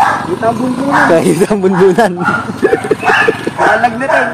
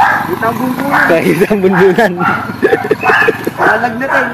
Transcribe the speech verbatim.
Kita bunbunan. Kita bunbunan. Lalagnatin.